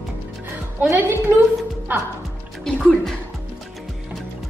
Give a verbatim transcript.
On a dit plouf. Ah, il coule.